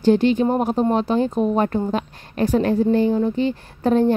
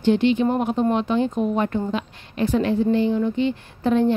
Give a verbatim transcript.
Jadi iki mau waktu motongi ku wadung tak action-actione ngono ki ternyata